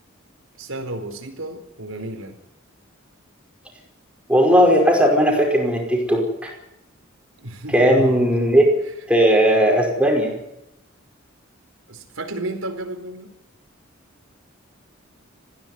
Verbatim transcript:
سهلة وبسيطة وجميلة. والله حسب ما انا فاكر من التيك توك كان نت آه، اسبانيا. بس فاكر مين طب جاب الجول ده؟